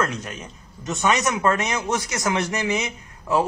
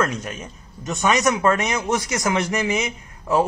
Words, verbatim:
पढ़नी चाहिए। जो साइंस हम पढ़ रहे हैं उसके समझने में